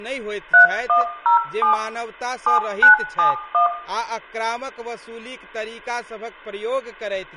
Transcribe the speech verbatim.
नहि होइत छथि जे मानवतासँ रहित छथि आ आक्रामक वसूलीक तरीका सभक प्रयोग करैत